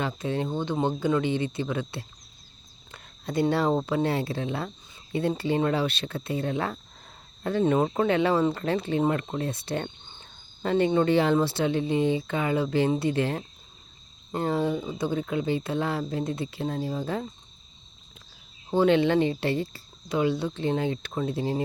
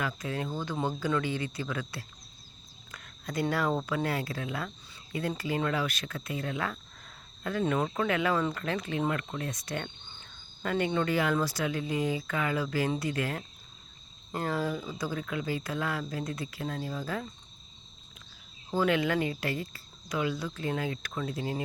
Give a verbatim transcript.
ಹಾಕ್ತಾಯಿದ್ದೀನಿ. ಹೂದು ಮೊಗ್ಗು ನೋಡಿ ಈ ರೀತಿ ಬರುತ್ತೆ, ಅದನ್ನು ಓಪನ್ನೇ ಆಗಿರಲ್ಲ. ಇದನ್ನು ಕ್ಲೀನ್ ಮಾಡೋ ಅವಶ್ಯಕತೆ ಇರಲ್ಲ, ಆದರೆ ನೋಡ್ಕೊಂಡು ಎಲ್ಲ ಒಂದು ಕಡೆ ಕ್ಲೀನ್ ಮಾಡ್ಕೊಳ್ಳಿ ಅಷ್ಟೇ. ನಾನೀಗ ನೋಡಿ ಆಲ್ಮೋಸ್ಟ್ ಅಲ್ಲಿ ಕಾಳು ಬೆಂದಿದೆ, ತೊಗರಿ ಕಾಳು ಬೇಯ್ತಲ್ಲ, ಬೆಂದಿದ್ದಕ್ಕೆ ನಾನಿವಾಗ ಹೂನೆಲ್ಲ ನೀಟಾಗಿ ತೊಳೆದು ಕ್ಲೀನಾಗಿ ಇಟ್ಕೊಂಡಿದ್ದೀನಿ.